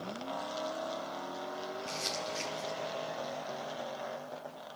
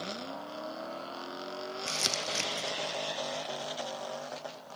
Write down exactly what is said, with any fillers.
(no speech)